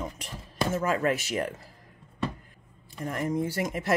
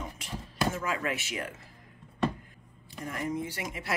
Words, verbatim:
in the right ratio. And I am using a paper